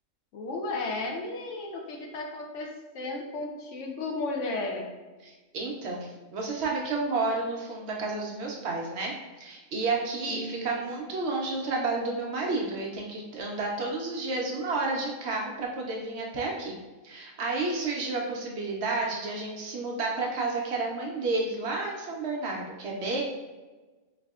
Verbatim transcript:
Ué, menino, o que que tá acontecendo contigo, mulher? Então, você sabe que eu moro no fundo da casa dos meus pais, né? E aqui fica muito Isso. longe do trabalho do meu marido. Ele tem que andar todos os dias uma hora de carro para poder vir até aqui. Aí surgiu a possibilidade de a gente se mudar para a casa que era a mãe dele, lá em São Bernardo, quer ver?